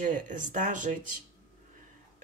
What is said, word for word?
zdarzyć,